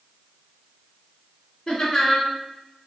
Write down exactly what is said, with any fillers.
(no speech)